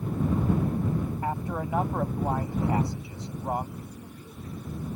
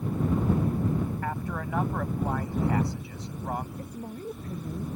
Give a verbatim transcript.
After a number of blind passages and wrong... In my opinion,